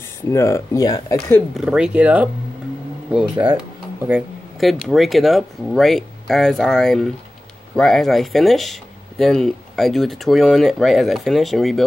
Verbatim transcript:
No, yeah, I could break it up. What was that? Okay, could break it up right as I'm, right as I finish. Then I do a tutorial on it right as I finish and rebuild.